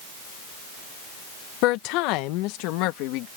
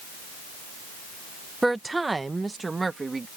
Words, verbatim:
For a time, Mister Murphy